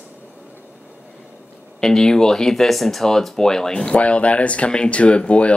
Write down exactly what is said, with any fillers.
And you will heat this until it's boiling. While that is coming to a boil,